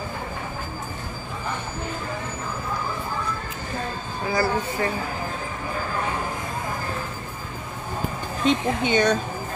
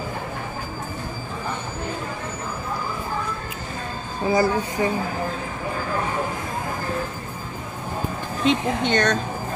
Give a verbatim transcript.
Let me see. People here